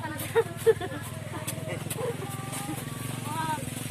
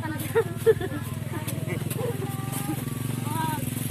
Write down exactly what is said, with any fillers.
talaga.